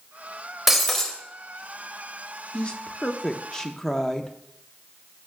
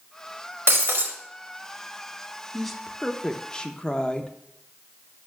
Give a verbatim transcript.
"He's perfect," she cried.